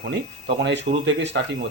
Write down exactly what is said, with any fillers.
তখন এই শুরু থেকে স্টার্টিং